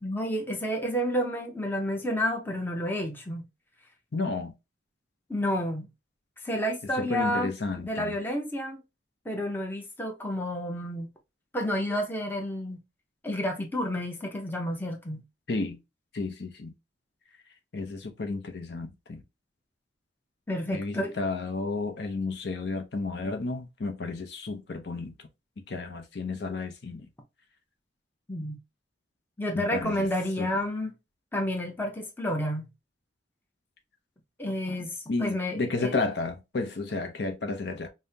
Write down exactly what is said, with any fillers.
Ay, ese, ese me lo, me, me lo han mencionado, pero no lo he hecho. No, No, sé la es súper historia de la interesante. violencia, pero no he visto como, mm, pues no he ido a hacer el, el Grafitour, me diste que se llama, ¿cierto? Sí, sí, sí, sí. Ese es súper interesante. He Perfecto. visitado el Museo de Arte Moderno, que me parece súper bonito y que además tiene sala de cine. Mm. Yo te Me parece recomendaría súper. mm, también el Parque Explora. Es, pues ¿Y me, de qué se eh, trata? Pues, o sea, ¿qué hay para hacer allá?